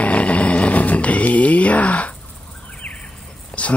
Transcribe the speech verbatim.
And yeah.